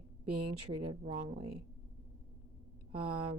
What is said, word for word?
being treated wrongly. Um,